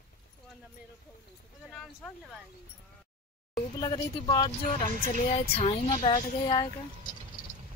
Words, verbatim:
धूप लग रही थी बहुत जोर, हम चले आए छाई में बैठ गए आएगा।